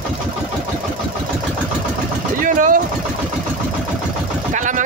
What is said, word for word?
Ayun oh. Kalamang